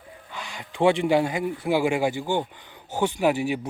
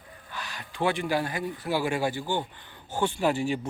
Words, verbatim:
도와준다는 생각을 해가지고 호수나 이제 물